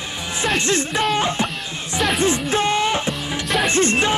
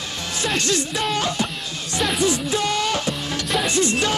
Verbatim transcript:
Sex is dope! Sex is dope! Sex is dope!